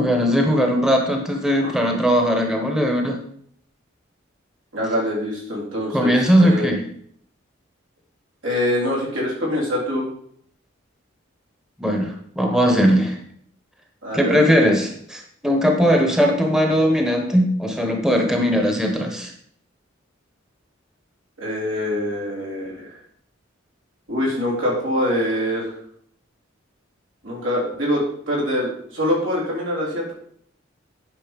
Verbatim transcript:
Ganas de jugar un rato antes de entrar a trabajar, hagámosle de una. Hágale, listo. Entonces, ¿Comienzas o qué? eh, eh, no, si quieres comienza tú. Bueno, vamos a hacerle. ¿Qué Hágale. prefieres? ¿Nunca poder usar tu mano dominante o solo poder caminar hacia atrás? Eh, uy, nunca poder, nunca, digo, perder, solo poder caminar hacia atrás.